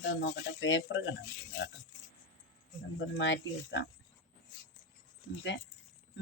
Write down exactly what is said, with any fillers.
ഇവിടെ നോക്കട്ടെ, പേപ്പർ കിടക്കുന്നു കേട്ടോ, നമുക്കൊന്ന് മാറ്റി വെക്കാം. നമുക്ക്